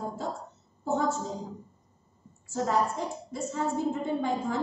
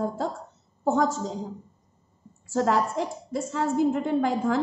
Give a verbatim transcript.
तक पहुंच गए हैं। So that's it, this has been written by धन